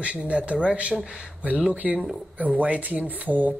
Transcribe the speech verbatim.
pushing in that direction. We're looking and waiting for